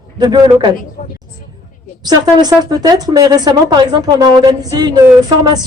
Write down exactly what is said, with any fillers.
de bio et local. Certains le savent peut-être, mais récemment, par exemple, on a organisé une formation